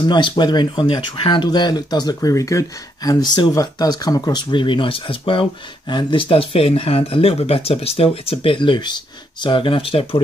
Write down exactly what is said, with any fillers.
Some nice weathering on the actual handle there. It does look really, really good, and the silver does come across really, really nice as well. And this does fit in the hand a little bit better, but still it's a bit loose, so I'm gonna have to do it probably